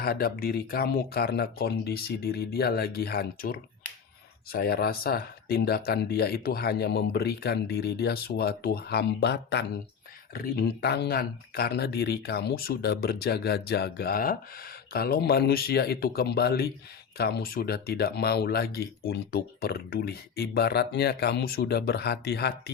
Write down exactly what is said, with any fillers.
terhadap diri kamu karena kondisi diri dia lagi hancur, saya rasa tindakan dia itu hanya memberikan diri dia suatu hambatan, rintangan, karena diri kamu sudah berjaga-jaga. Kalau manusia itu kembali, kamu sudah tidak mau lagi untuk peduli. Ibaratnya kamu sudah berhati-hati